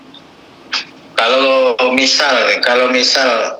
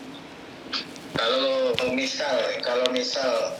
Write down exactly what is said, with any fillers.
Kalau misal, kalau misal